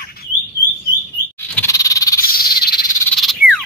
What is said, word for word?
(no speech)